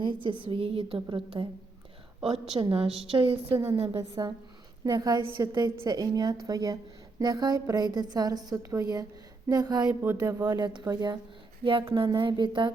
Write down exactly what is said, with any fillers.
зі своєї доброти. Отче наш, що єси на небесах, нехай святиться ім'я Твоє, нехай прийде царство Твоє, нехай буде воля Твоя, як на небі, так